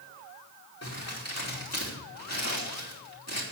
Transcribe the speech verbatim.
(no speech)